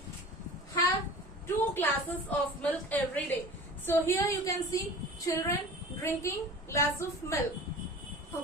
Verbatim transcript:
have two glasses of milk every day. So here you can see children drinking glass of milk.